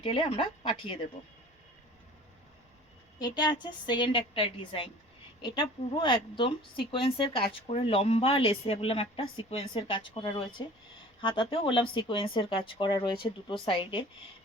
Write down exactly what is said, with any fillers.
টেলে আমরা পাঠিয়ে দেব। এটা আছে সেকেন্ড একটা ডিজাইন, এটা পুরো একদম সিকোয়েন্সের কাজ করে লম্বা লেসে বললাম একটা সিকোয়েন্সের কাজ করা রয়েছে, হাতাতেও বললাম সিকোয়েন্সের কাজ করা রয়েছে দুটো সাইডে।